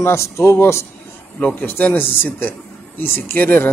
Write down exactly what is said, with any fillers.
Tubos, lo que usted necesite. Y si quiere